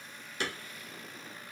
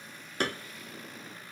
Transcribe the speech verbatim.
(no speech)